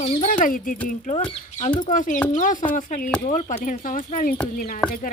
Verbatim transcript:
తొందరగా ఇది దీంట్లో. అందుకోసం ఎన్నో సంవత్సరాలు, ఈ రోల్ పదిహేను సంవత్సరాల నుంచి ఉంది నా దగ్గర.